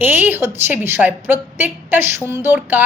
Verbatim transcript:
এই হচ্ছে বিষয়। প্রত্যেকটা সুন্দর কাজ